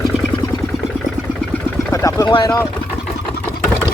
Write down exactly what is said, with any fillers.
จับเพิ่งไว้น้อง